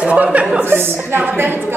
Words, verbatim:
Now, then it's